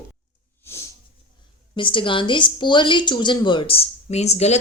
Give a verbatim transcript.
Mister Gandhi's poorly chosen words means galat